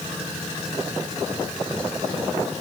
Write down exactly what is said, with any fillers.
(no speech)